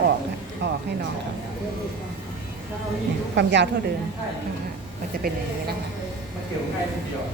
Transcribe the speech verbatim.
ออกออกให้น้องครับความยาวเท่าเดิมมันจะเป็นอย่างนี้นะคะ